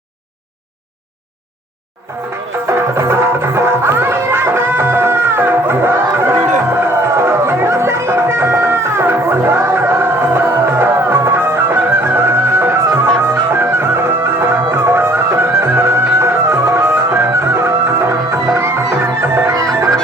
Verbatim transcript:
(no speech)